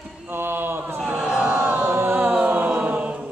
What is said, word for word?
Oh, bisa.